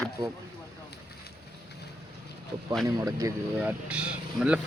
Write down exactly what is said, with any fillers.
ഇപ്പോൾ പണി മുടക്കിയേക്ക് നല്ല